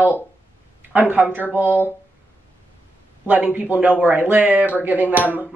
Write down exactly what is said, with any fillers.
felt uncomfortable letting people know where I live or giving them